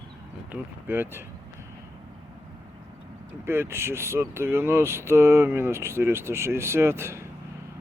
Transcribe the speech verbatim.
І тут п'ять тисяч шістсот дев'яносто мінус чотириста шістдесят.